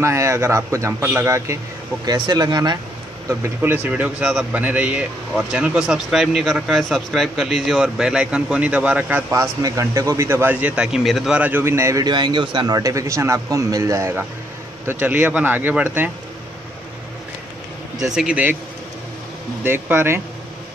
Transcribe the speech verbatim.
है अगर आपको जंपर लगा के वो कैसे लगाना है, तो बिल्कुल इस वीडियो के साथ आप बने रहिए। और चैनल को सब्सक्राइब नहीं कर रखा है सब्सक्राइब कर लीजिए, और बेल आइकन को नहीं दबा रखा है पास में घंटे को भी दबा दीजिए, ताकि मेरे द्वारा जो भी नए वीडियो आएंगे उसका नोटिफिकेशन आपको मिल जाएगा। तो चलिए अपन आगे बढ़ते हैं। जैसे कि देख देख पा रहे हैं